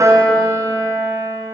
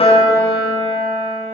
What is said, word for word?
(no speech)